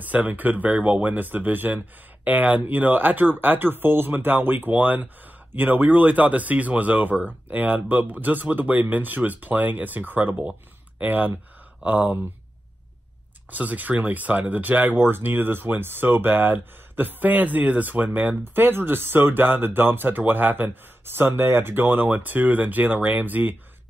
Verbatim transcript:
seven could very well win this division. And, you know, after after Foles went down week one, you know, we really thought the season was over. And but just with the way Minshew is playing, it's incredible. And um, so it's extremely exciting. The Jaguars needed this win so bad. The fans needed this win, man. The fans were just so down in the dumps after what happened Sunday after going oh and two. Then Jalen Ramsey